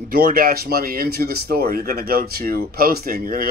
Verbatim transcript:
DoorDash money into the store. You're going to go to posting. You're going to